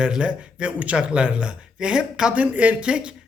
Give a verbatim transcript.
ve uçaklarla ve hep kadın erkek